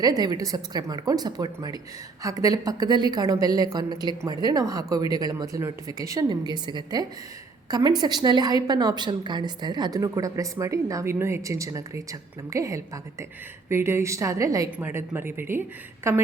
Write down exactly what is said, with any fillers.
ದಯವಿಟ್ಟು ಸಬ್ಸ್ಕ್ರೈಬ್ ಮಾಡ್ಕೊಂಡು ಸಪೋರ್ಟ್ ಮಾಡಿ. ಹಾಕಿದಲ್ಲಿ ಪಕ್ಕದಲ್ಲಿ ಕಾಣೋ ಬೆಲ್ ಐಕಾನ್ನ ಕ್ಲಿಕ್ ಮಾಡಿದರೆ ನಾವು ಹಾಕೋ ವಿಡಿಯೋಗಳ ಮೊದಲು ನೋಟಿಫಿಕೇಷನ್ ನಿಮಗೆ ಸಿಗುತ್ತೆ. ಕಮೆಂಟ್ ಸೆಕ್ಷನಲ್ಲಿ ಹೈಪನ್ ಆಪ್ಷನ್ ಕಾಣಿಸ್ತಾ ಇದ್ದರೆ ಅದನ್ನು ಕೂಡ ಪ್ರೆಸ್ ಮಾಡಿ, ನಾವು ಇನ್ನೂ ಹೆಚ್ಚಿನ ಜನಕ್ಕೆ ರೀಚ್ ಆಗಿ ನಮಗೆ ಹೆಲ್ಪ್ ಆಗುತ್ತೆ. ವಿಡಿಯೋ ಇಷ್ಟ ಆದರೆ ಲೈಕ್ ಮಾಡೋದು ಮರಿಬೇಡಿ. ಕಮೆಂಟ್